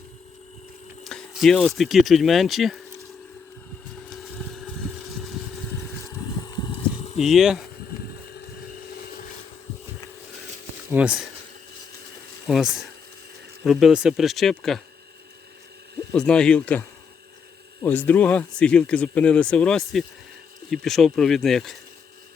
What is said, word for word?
Є ось такі чуть менші. Є ось, ось, робилася прищепка, одна гілка, ось друга, ці гілки зупинилися в рості і пішов провідник.